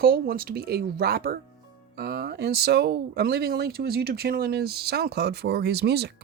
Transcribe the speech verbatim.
Cole wants to be a rapper, uh, and so I'm leaving a link to his YouTube channel and his SoundCloud for his music.